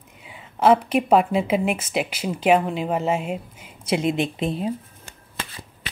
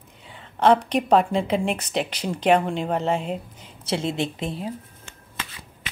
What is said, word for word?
आपके पार्टनर का next action क्या होने वाला है, चलिए देखते हैं।